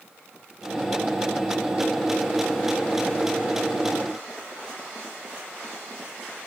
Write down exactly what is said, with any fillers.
(no speech)